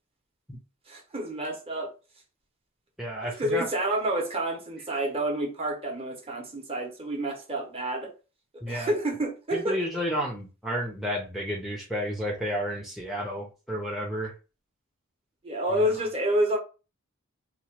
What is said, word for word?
It was messed up. Yeah, I forgot. Because we sat on the Wisconsin side, though, and we parked on the Wisconsin side, so we messed up bad. Yeah. People usually don't aren't that big of douchebags like they are in Seattle or whatever. Yeah, well, it was just, it was...